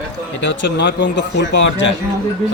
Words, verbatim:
এটা হচ্ছে নয় পর্যন্ত ফুল পাওয়ার জ্যাক।